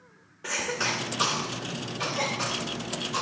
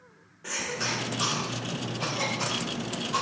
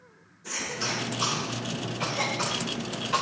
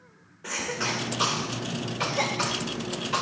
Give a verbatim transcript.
(no speech)